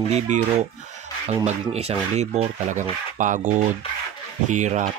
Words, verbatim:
Hindi biro ang maging isang labor, talagang pagod, hirap,